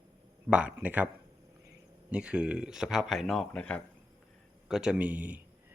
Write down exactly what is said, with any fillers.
บาทนะครับนี่คือสภาพภายนอกนะครับก็จะมี